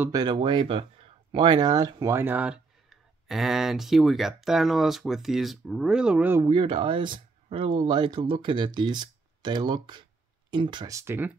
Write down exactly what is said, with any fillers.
little bit away, but why not? Why not? And here we got Thanos with these really, really weird eyes. I really like looking at these. They look interesting.